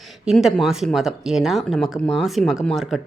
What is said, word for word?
இந்த மாசி மாதம். ஏன்னா நமக்கு மாசி மகமாக இருக்கட்டும்,